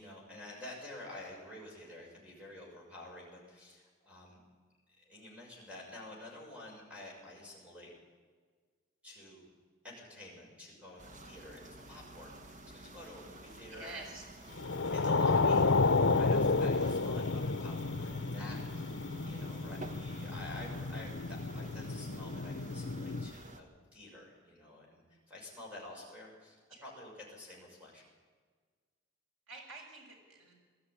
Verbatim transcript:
You know, and I, that there, I agree with you there. It can be very overpowering, but um, and you mentioned that. Now, another one I, I assimilate to entertainment, to going to the theater, is the popcorn. So you go to a movie theater. Yes. In the lobby, right after that, you're filling up the popcorn. That, you know, right? I, I, I that, like, that's a smell that I can assimilate to a theater. You know, and if I smell that elsewhere, I probably will get the same reflection. I, I think that